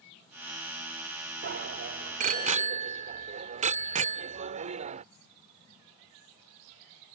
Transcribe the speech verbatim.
(no speech)